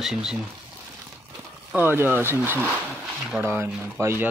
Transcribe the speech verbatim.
SIM SIM आ जा SIM SIM बड़ा है भाई यार।